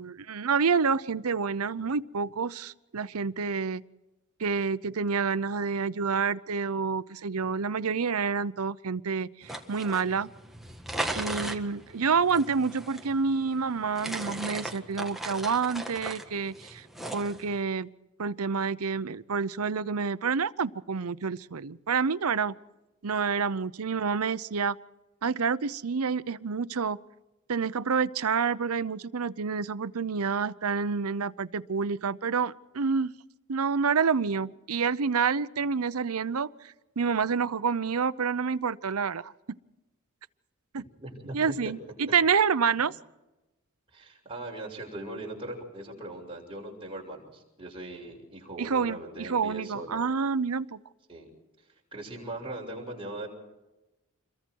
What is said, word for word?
Mm, había la gente buena, muy pocos, la gente que, que tenía ganas de ayudarte o qué sé yo. La mayoría eran todo gente muy mala. Y mm, yo aguanté mucho porque mi mamá, mi mamá me decía que, agu- que aguante, que porque por el tema de que me- por el sueldo que me, pero no era tampoco mucho el sueldo. Para mí no era, no era mucho. Y mi mamá me decía, ay, claro que sí, hay- es mucho, tenés que aprovechar porque hay muchos que no tienen esa oportunidad de estar en, en la parte pública, pero mm, no, no era lo mío. Y al final terminé saliendo, mi mamá se enojó conmigo, pero no me importó, la verdad. Y así. ¿Y tenés hermanos? Ah, mira, cierto, yo me olvidé, no te respondí esa pregunta. Yo no tengo hermanos. Yo soy hijo Hijo, único, uni- realmente me hijo crié único. solo. Ah, mira un poco. Sí. Crecí más realmente acompañado